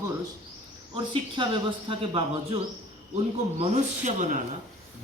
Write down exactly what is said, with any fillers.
और शिक्षा व्यवस्था के बावजूद उनको मनुष्य बनाना